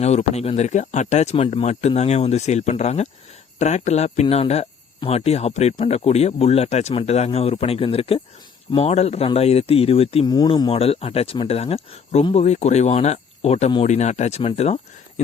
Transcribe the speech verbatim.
விற்பனைக்கு வந்திருக்கு. அட்டாச்மெண்ட் மட்டும்தாங்க வந்து சேல் பண்ணுறாங்க. டிராக்டரில் பின்னாண்ட மாட்டி ஆப்ரேட் பண்ணக்கூடிய புல் அட்டாச்மெண்ட் தாங்க விற்பனைக்கு வந்திருக்கு. மாடல் ரெண்டாயிரத்தி இருபத்தி மூணு மாடல் அட்டாச்மெண்ட் தாங்க. ரொம்பவே குறைவான ஓட்டம் ஓடின அட்டாச்மெண்ட் தான்.